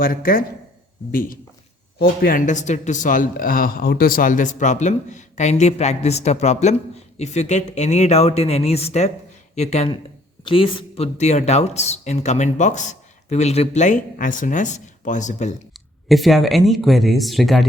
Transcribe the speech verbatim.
worker B. Hope you understood to solve uh, how to solve this problem. Kindly practice the problem. If you get any doubt in any step, you can please put your doubts in comment box. We will reply as soon as possible. If you have any queries regarding